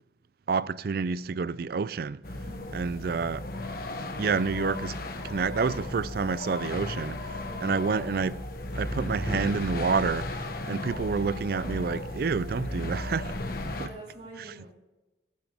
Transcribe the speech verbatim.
opportunities to go to the ocean. And uh, yeah, New York is connect. That was the first time I saw the ocean, and I went and I, I put my hand in the water, and people were looking at me like, "Ew, don't do that."